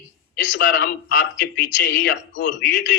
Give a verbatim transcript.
इस बार हम आपके पीछे ही आपको रीट्वीट